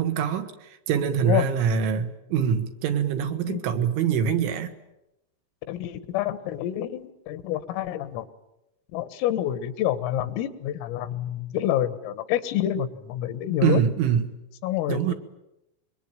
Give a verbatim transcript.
Hông có, cho nên thành Đúng ra không? là ừm, cho nên là nó hông có tiếp cận được với nhiều khán giả. Tại vì thực ra cái cái mùa hai là nó nó chưa nổi cái kiểu mà làm beat với cả làm viết lời mà, kiểu, nó catchy ấy, mà mọi người dễ nhớ ấy. Ừm, ừm, Xong rồi đúng rồi.